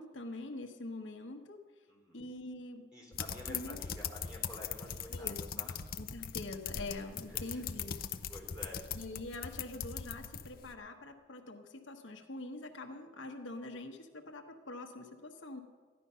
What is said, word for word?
também nesse momento, Uhum. e Isso, a minha mesma amiga, a minha colega não ajudou em nada, tá. Com certeza, é, entendi. Pois é. E aí ela te ajudou já a se preparar pra pra então, situações ruins acabam ajudando a gente a se preparar pra próxima situação.